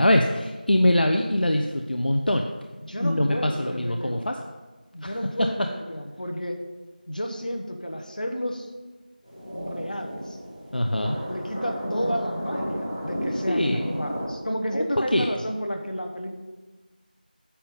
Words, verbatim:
¿Sabes? Y me la vi y la disfruté un montón. Yo no no me pasó lo mismo como Fast. Yo no puedo, porque yo siento que al hacerlos reales, ajá, le quita toda la magia de que sean sí, animados. Como que siento que hay una razón por la que la película